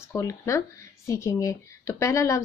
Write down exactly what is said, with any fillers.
खोलना सीखेंगे। तो पहला लफ्ज़